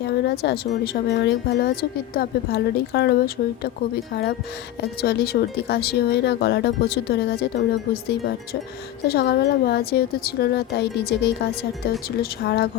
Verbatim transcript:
কেমন আছো? আশা করি সবাই অনেক ভালো আছো, কিন্তু আমি ভালো নেই, কারণ আমার শরীরটা খুবই খারাপ। অ্যাকচুয়ালি সর্দি কাশি হয়ে না গলাটা প্রচুর ধরে গেছে, তোমরা বুঝতেই পারছো। তো সকালবেলা মা যেহেতু ছিল না, তাই নিজেকেই কাজ ছাড়তে হচ্ছিলো। সারা